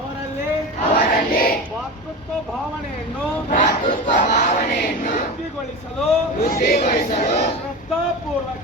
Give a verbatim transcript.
ಅವರಲ್ಲಿ ಅವರಲ್ಲಿ ಭ್ರಾತೃತ್ವ ಭಾವನೆಯನ್ನು ಭ್ರಾತೃತ್ವ ಭಾವನೆಯನ್ನು ವೃದ್ಧಿಗೊಳಿಸಲು ವೃದ್ಧಿಗೊಳಿಸಲು ಶ್ರದ್ಧಾಪೂರ್ವಕ